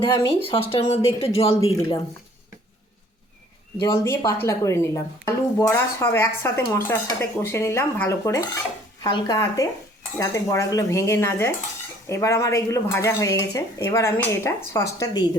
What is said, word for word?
আমি সসটার মধ্যে একটু জল দিয়ে দিলাম, জল দিয়ে পাতলা করে নিলাম। আলু বড়া সব একসাথে মশলার সাথে কষে নিলাম ভালো করে হালকা হাতে, যাতে বড়াগুলো ভেঙে না যায়। এবার আমার এগুলো ভাজা হয়ে গেছে, এবার আমি এটা সসটা দিয়ে দেবো।